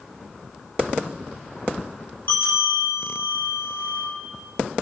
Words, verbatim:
(no speech)